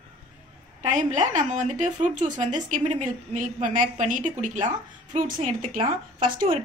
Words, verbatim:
டைமில் நம்ம வந்துட்டு ஃப்ரூட் ஜூஸ் வந்து ஸ்கிம்டு மில்க் மில்க் மேக் பண்ணிவிட்டு குடிக்கலாம். ஃப்ரூட்ஸும் எடுத்துக்கலாம். ஃபஸ்ட்டு ஒரு